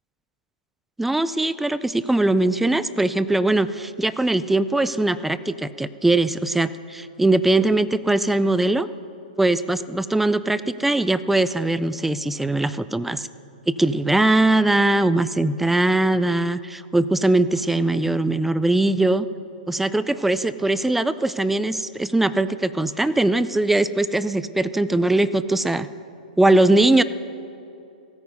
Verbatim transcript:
No, sí, claro que sí, como lo mencionas, por ejemplo, bueno, ya con el tiempo es una práctica que adquieres, o sea, independientemente cuál sea el modelo, pues vas vas tomando práctica y ya puedes saber, no sé, si se ve la foto más equilibrada o más centrada, o justamente si hay mayor o menor brillo. O sea, creo que por ese por ese lado, pues también es es una práctica constante, ¿no? Entonces ya después te haces experto en tomarle fotos a o a los niños